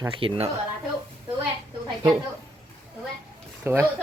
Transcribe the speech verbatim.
พาขินเนาะถูถูถูถูถู